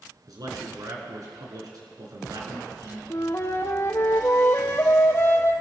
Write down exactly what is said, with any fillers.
His lectures were afterwards published both in Latin and